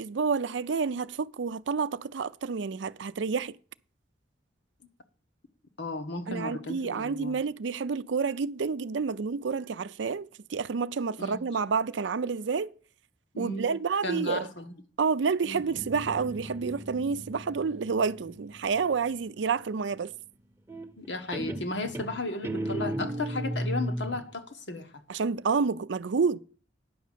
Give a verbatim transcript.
اسبوع ولا حاجه، يعني هتفك وهتطلع طاقتها اكتر، يعني هت... هتريحك. اه انا ممكن مرتين في عندي عندي الاسبوع. مالك بيحب الكوره جدا جدا، مجنون كوره، انت عارفاه، شفتي اخر ماتش لما مم. اتفرجنا مع بعض كان عامل ازاي. وبلال مم. بقى كان بي عسل. اه بلال بيحب السباحه قوي، بيحب يروح تمارين السباحه، دول هوايته الحياه، وعايز يلعب في المايه بس. يا حياتي، ما هي السباحة بيقولك بتطلع أكتر حاجة تقريبا، بتطلع الطاقة السباحة. عشان اه مج- مجهود.